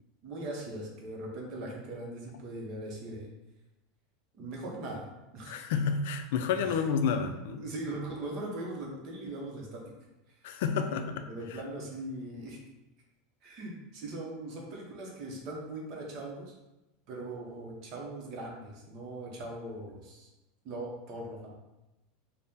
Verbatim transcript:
muy ácidas que de repente la gente grande sí puede llegar a decir, eh, mejor nada. Mejor ya no vemos nada, ¿no? Sí, mejor apoyemos la tele y veamos la estática. Que de plano sí, sí son, son películas que están muy para chavos, pero chavos grandes, no chavos lo, torno.